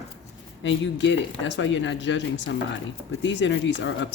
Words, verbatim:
And you get it. That's why you're not judging somebody. But these energies are upset.